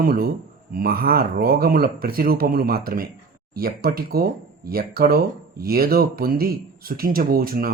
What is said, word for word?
రోగములు మహారోగముల ప్రతిరూపములు మాత్రమే. ఎప్పటికో ఎక్కడో ఏదో పొంది సుఖించబోచున్నాము.